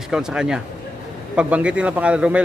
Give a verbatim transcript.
discount sa kanya. Pagbanggitin lang pangalan Romel